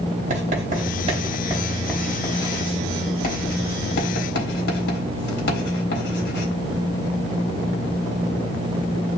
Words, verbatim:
(no speech)